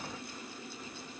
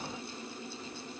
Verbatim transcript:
(no speech)